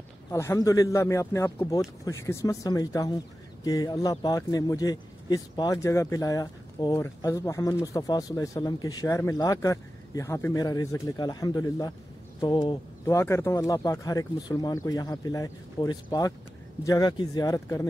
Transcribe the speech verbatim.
अल्हम्दुलिल्लाह मैं अपने आप को बहुत खुशकिस्मत समझता हूँ कि अल्लाह पाक ने मुझे इस पाक जगह पे लाया और हज़रत मोहम्मद मुस्तफ़ा सल्लल्लाहु अलैहि वसल्लम के शहर में लाकर यहाँ पे मेरा रिज़्क़ लिखा अल्हम्दुलिल्लाह। तो दुआ करता हूँ अल्लाह पाक हर एक मुसलमान को यहाँ पे लाए और इस पाक जगह की ज़ियारत करने